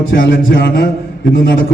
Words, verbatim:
ചാലഞ്ചാണ് ഇന്ന് നടക്കുന്നത്.